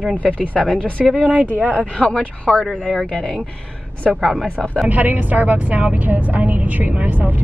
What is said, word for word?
one hundred fifty-seven, just to give you an idea of how much harder they are getting. So proud of myself though. I'm heading to Starbucks now because I need to treat myself to